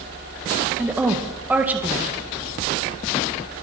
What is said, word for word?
And oh, Archibald.